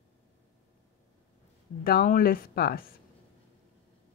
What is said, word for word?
dans l'espace.